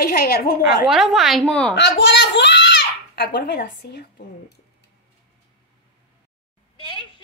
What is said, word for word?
Já era, vambora. Agora vai, irmã. Agora vai! Agora vai dar certo.